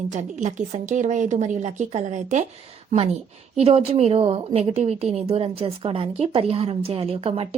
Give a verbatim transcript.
Lucky సంఖ్య ఇరవై ఐదు మరియు లక్కీ కలర్ అయితే మనీ. ఈరోజు మీరు నెగటివిటీని దూరం చేసుకోవడానికి పరిహారం చేయాలి. ఒక మట్టి